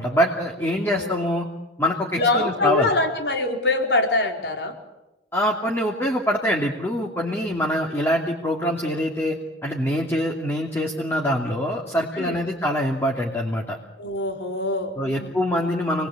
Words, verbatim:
But ఏం చేస్తాము? మనకొక లాంగ్ ఎక్స్‌పీరియన్స్ రన్‌లో రావాలి. అలాంటివి మరి ఉపయోగపడతాయంటారా? ఆ! కొన్ని ఉపయోగపడతాయండి. ఇప్పుడు కొన్ని మన ఇలాంటి ప్రోగ్రామ్స్ ఏదైతే అంటే నేను చే నేను చేస్తున్న దానిలో సర్కిల్ హ్మ్. అనేది చాలా ఇంపార్టెంట్ అనమాట. ఓహో! సో, ఎక్కువ మందిని మనం